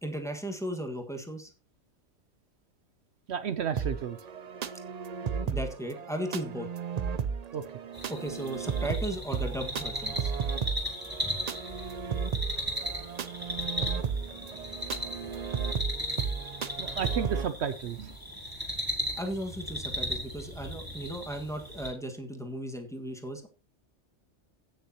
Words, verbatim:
International shows or local shows? Yeah, international shows. That's great. I will choose both. Okay. Okay, so subtitles or the dubbed versions? I think the subtitles. I will also choose subtitles because I know, you know, I'm not uh, just into the movies and T V shows.